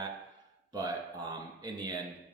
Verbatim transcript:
that. But um, in the end,